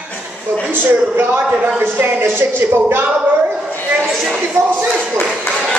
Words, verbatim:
But we serve a God that understands the sixty-four dollar word and the sixty-four cents word.